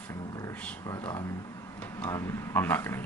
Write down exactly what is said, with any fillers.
fingers, but I'm I'm I'm not gonna